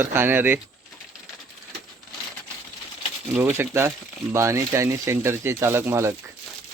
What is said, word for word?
खाणारे बघू शकता बाणी चायनीज सेंटरचे चालक मालक